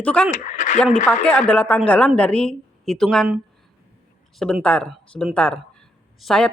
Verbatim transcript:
Itu kan yang dipakai adalah tanggalan dari hitungan sebentar, sebentar. Saya